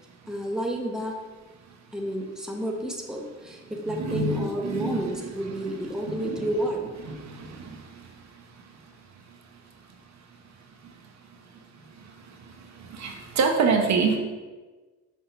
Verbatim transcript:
Uh, lying back, I mean, somewhere peaceful, reflecting on moments would be the ultimate reward. Definitely.